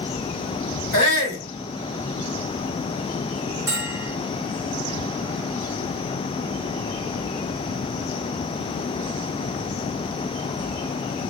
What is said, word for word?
Hey!